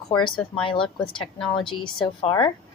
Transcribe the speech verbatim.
course with my luck with technology so far.